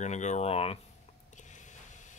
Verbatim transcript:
We're gonna go wrong.